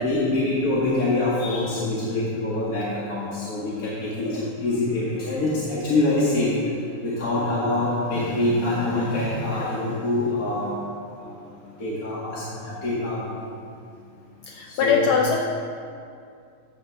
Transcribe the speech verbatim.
we need to only carry our phones which related to our bank account, so we can make easy, easy payments, and it's actually very safe without uh, maybe uh, we can uh, able to uh, uh, take uh, us uh, take uh, But it's so also